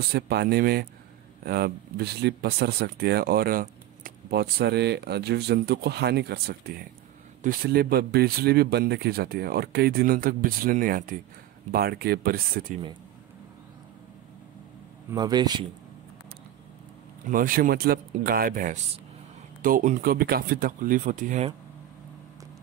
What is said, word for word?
से पानी में बिजली पसर सकती है और बहुत सारे जीव जंतु को हानि कर सकती है, तो इसलिए बिजली भी बंद की जाती है और कई दिनों तक बिजली नहीं आती बाढ़ के परिस्थिति में। मवेशी मवेशी मतलब गाय भैंस, तो उनको भी काफ़ी तकलीफ होती है